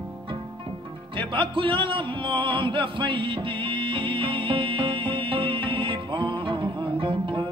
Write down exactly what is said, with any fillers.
te bàkku Yàlla moom dafay di